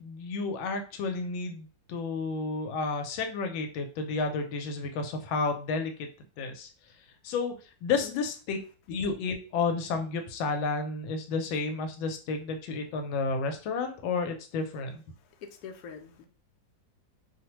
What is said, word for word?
you actually need to uh, segregate it to the other dishes because of how delicate it is. So does the steak you eat on samgyupsalan is the same as the steak that you eat on the restaurant, or it's different? It's different.